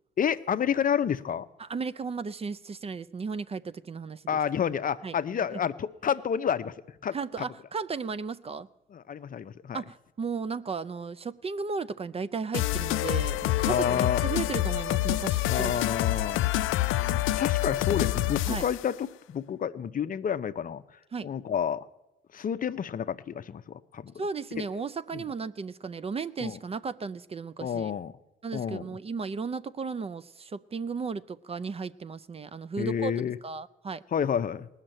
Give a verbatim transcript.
え、アメリカにあるんですか？アメリカもまだ進出してないです。日本に帰った時の話です。あ、日本に、あ、はい、あ、実はあの関東にはあります。関東、あ、関東にもありますか？あります、あります。はい、あ、もうなんかあのショッピングモールとかに大体入ってるので、数増えてると思います。確かにそうです。僕がいたと、はい、僕がもうじゅうねんぐらい前かな。はい、なんか数店舗しかなかった気がしますわ。そうですね。大阪にもなんていうんですかね、路面店しかなかったんですけど、昔。なんですけども、今いろんなところのショッピングモールとかに入ってますね。あのフードコートですか？はい。はいはいはい。